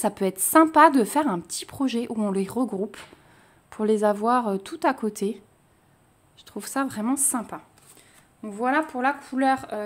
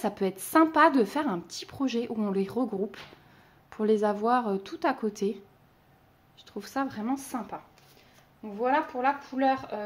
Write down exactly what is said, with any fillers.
Ça peut être sympa de faire un petit projet où on les regroupe pour les avoir tout à côté. Je trouve ça vraiment sympa. Donc voilà pour la couleur euh,